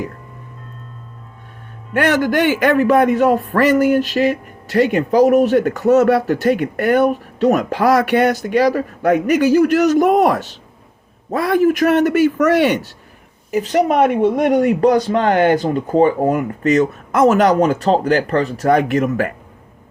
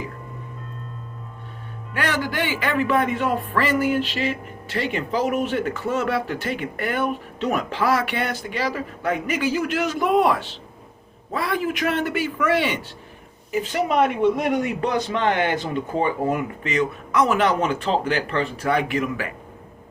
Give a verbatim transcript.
Now today, everybody's all friendly and shit, taking photos at the club after taking L's, doing podcasts together. Like, nigga, you just lost. Why are you trying to be friends? If somebody would literally bust my ass on the court or on the field, I would not want to talk to that person till I get them back.